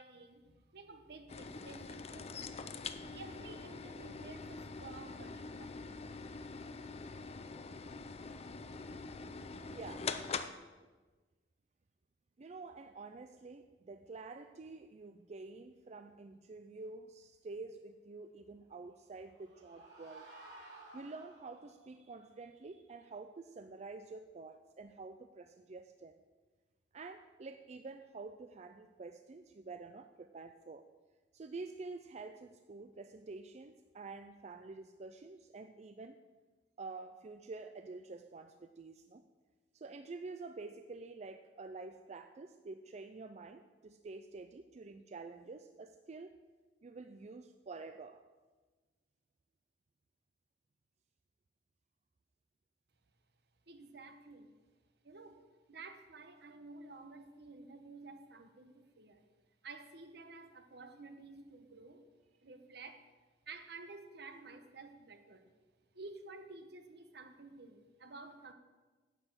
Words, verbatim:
make a big difference. Every Yeah. You know, and honestly, the clarity you gain from interviews stays with you even outside the job world. You learn how to speak confidently and how to summarize your thoughts and how to present your strength. And like even how to handle questions you were not prepared for. So these skills helps in school presentations and family discussions and even uh, future adult responsibilities. No, so interviews are basically like a life practice. They train your mind to stay steady during challenges, a skill you will use forever. Exactly. You know, that's why I no longer see interviews as something to fear. I see them as opportunities to grow, reflect, and understand myself better. Each one teaches me something new about